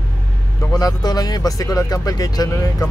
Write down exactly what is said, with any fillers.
Doon ko natutunan yung Bastikulat Campbell kay Channel